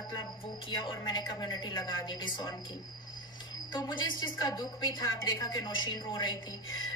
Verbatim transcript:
मतलब वो किया और मैंने कम्युनिटी लगा दी डिसऑन की। तो मुझे इस चीज का दुख भी था। देखा कि नौशीन रो रही थी।